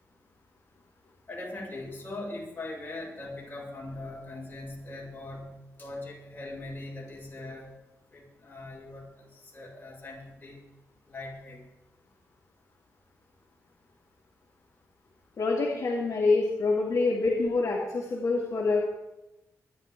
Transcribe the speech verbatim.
Uh, definitely. So if I were the pickup on the concerns there or Project Hail Mary that is uh, fit, uh, your uh, s- uh, scientifically lightweight. Project Hail Mary is probably a bit more accessible for a